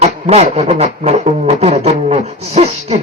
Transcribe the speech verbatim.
আপনার এবং আপনার উম্মতের জন্য সৃষ্টি